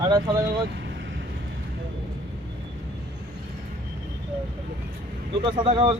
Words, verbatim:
সাদা কাগজ দুটো সাদা কাগজ